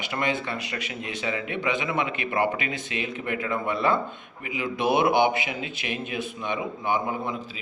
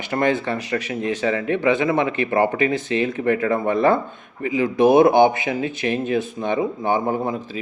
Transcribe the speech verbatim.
Customise construction చేశారండి. Present మనకి ఈ ప్రాపర్టీని సేల్కి పెట్టడం వల్ల వీళ్ళు డోర్ ఆప్షన్ని చేంజ్ చేస్తున్నారు. నార్మల్గా మనకు త్రీ